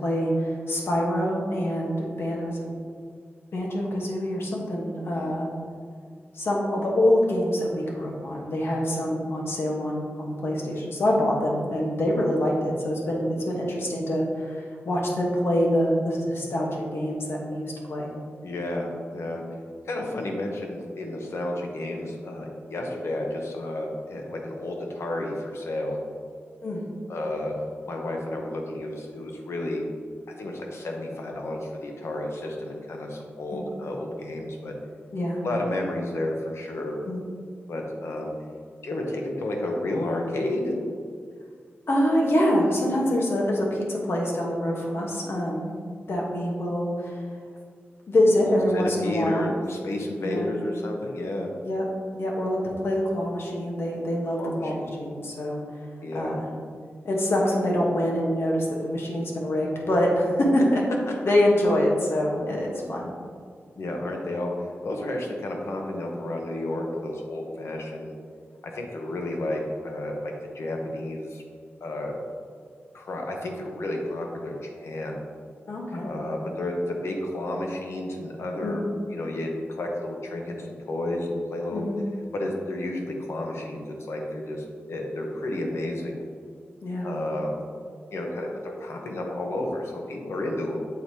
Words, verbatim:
play Spyro and Banjo Banjo-Kazooie or something, uh, some of the old games that we grew up on. They had some on sale on on the PlayStation, so I bought them, and they really liked it. So it's been it's been interesting to watch them play the the nostalgic games that we used to play. Yeah, yeah. Kind of funny mentioned in nostalgia games. Uh, yesterday, I just saw uh, like an old Atari for sale. Mm. Uh, my wife and I were looking. It was it was really, I think it was like seventy-five dollars for the Atari system and kind of some old uh, old games, but Yeah. a lot of memories there for sure. Mm. But um, do you ever take it to like a real arcade? Uh, yeah. Sometimes there's a there's a pizza place down the road from us um, that we will visit every once in a Centipede or while. Space Yeah. Invaders or something? Yeah, Yep. Yep. Or let them play the claw machine. They they love the claw claw machine. machine. So Yeah. uh, it sucks when they don't win and you notice that the machine's been rigged, but they enjoy it, so i- it's fun. Yeah, aren't they all? Those are actually kind of popping up around New York. Those old fashioned. I think they're really like uh, like the Japanese. Uh, cro- I think they're really popular in Japan. Okay. Uh, but they're the big claw machines and other. Mm-hmm. You know, you collect little trinkets and toys and play little. Mm-hmm. But it's, they're usually claw machines. It's like they're just eh, they're pretty amazing. Yeah. Um, you know, kind of, but they're popping up all over, so people are into them.